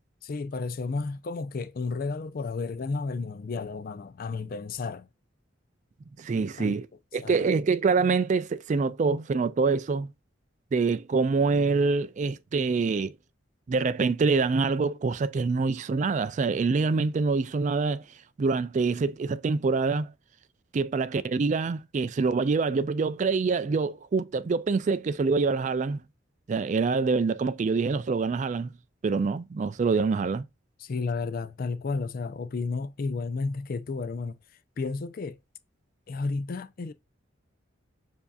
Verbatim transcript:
Sí, pareció más como que un regalo por haber ganado el mundial, hermano, a mi pensar, Sí, a mi sí. Es pensar. que, es que claramente se, se notó, se notó eso de cómo él, este, de repente le dan algo, cosa que él no hizo nada. O sea, él legalmente no hizo nada durante ese, esa temporada que para que él diga que se lo va a llevar. Yo, yo creía, yo, justa- yo pensé que se lo iba a llevar a Haaland. O sea, era de verdad como que yo dije, no, se lo gana Haaland, pero no, no se lo dieron a Haaland. Sí, la verdad, tal cual, o sea, opino igualmente que tú, hermano. Pienso que ahorita el